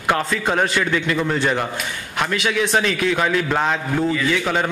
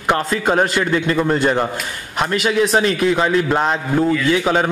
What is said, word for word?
काफी colour shade देखने को मिल जाएगा। हमेशा ऐसा नहीं कि खाली ब्लैक ब्लू ये कलर